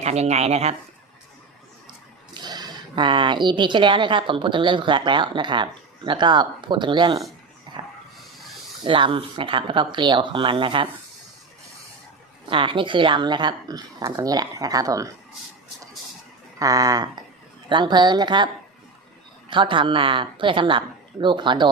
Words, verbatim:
ทำยังไงนะครับอ่า อี พี ที่แล้วนะครับผมพูดถึงเรื่องเผือกแล้วนะครับแล้วก็พูดถึงเรื่องลำนะครับแล้วก็เกลียวของมันนะครับอ่านี่คือลำนะครับลำตรงนี้แหละนะครับผมอ่ารังเพลิงนะครับเขาทำมาเพื่อสำหรับลูกหัวโด